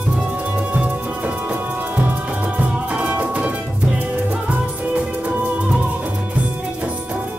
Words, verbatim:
(no speech)